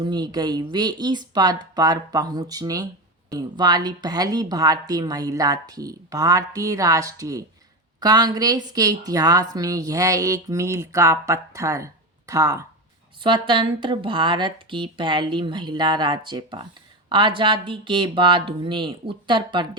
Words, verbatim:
सुनी गई। वे इस पद पर पहुंचने वाली पहली भारतीय महिला थी। भारतीय राष्ट्रीय कांग्रेस के इतिहास में यह एक मील का पत्थर था। स्वतंत्र भारत की पहली महिला राज्यपाल। आज़ादी के बाद उन्हें उत्तर प्रदेश